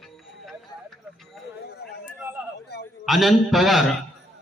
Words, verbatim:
Anand Pawar